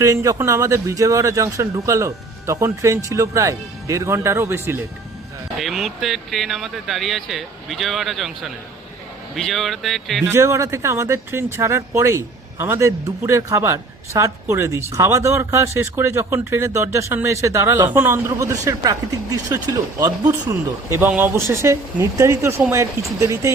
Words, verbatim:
Train যখন আমাদের Vijayawada junction ঢুকালো তখন ট্রেন ছিল প্রায় দেড় ঘন্টারও বেশি লেট। এই মুহূর্তে ট্রেন আমাদের দাঁড়িয়ে আছে বিজয়ওয়াড়া জংশনে। বিজয়ওয়াড়াতে ট্রেন বিজয়ওয়াড়া থেকে আমাদের ট্রেন ছাড়ার পরেই আমাদের দুপুরের খাবার সার্ভ করে দিয়েছে। খাওয়া দাওয়ার খাওয়া শেষ করে যখন ট্রেনের দরজার সামনে এসে দাঁড়ালাম তখন অন্ধ্রপ্রদেশের প্রাকৃতিক দৃশ্য ছিল অদ্ভুত সুন্দর এবং অবশেষে নির্ধারিত সময়ের কিছু দেরিতেই